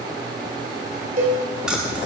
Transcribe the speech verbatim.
(no speech)